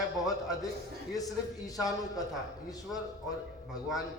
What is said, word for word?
बहुत अधिक। ये सिर्फ ईशानु कथा, ईश्वर और भगवान